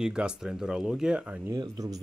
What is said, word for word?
и гастроэнтерология, они друг с